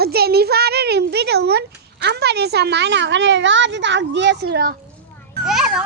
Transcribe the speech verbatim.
Jennifer rimpi dengan ambil di sama anak kan ada di takdir sudah.